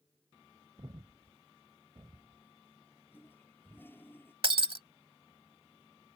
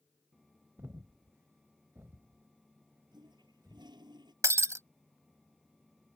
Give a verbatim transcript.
(no speech)